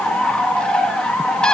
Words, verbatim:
(no speech)